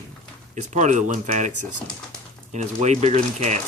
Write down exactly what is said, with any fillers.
is part of the lymphatic system and is way bigger than cats.